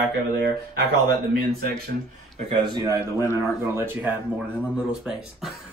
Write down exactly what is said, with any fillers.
back over there. I call that the men's section because, you know, the women aren't going to let you have more than one little space.